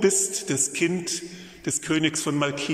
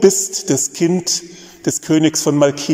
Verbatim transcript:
bist das Kind des Königs von Malkija.